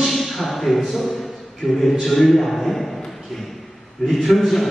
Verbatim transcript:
식화되어서 교회 전례 안에 리tur지